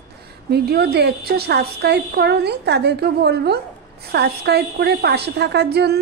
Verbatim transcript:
Video দেখছো subscribe করোনি তাদেরকে বলবো সাবস্ক্রাইব করে পাশে থাকার জন্য।